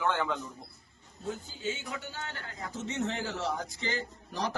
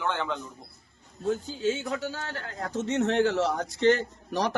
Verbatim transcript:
লড়াই আমরা লড়বো। বলছি এই ঘটনার এতদিন হয়ে গেল, আজকে ন